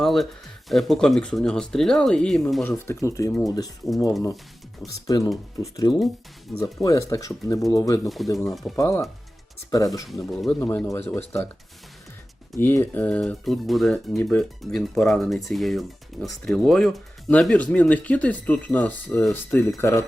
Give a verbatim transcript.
Але по коміксу в нього стріляли, і ми можемо втикнути йому десь умовно в спину ту стрілу за пояс, так, щоб не було видно, куди вона попала. Спереду, щоб не було видно, маю на увазі, ось так. І е, тут буде ніби він поранений цією стрілою. Набір змінних китиць, тут у нас е, в стилі карате.